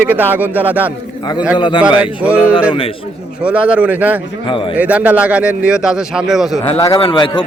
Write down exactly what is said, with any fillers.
আগুন জ্বালা ধান আগুন জ্বালা ধান ভাই ষোলো হাজার উনিশ ষোলো হাজার উনিশ না এই ধানটা লাগানোর নিয়ত আছে সামনের বছর। হ্যাঁ লাগাবেন ভাই, খুব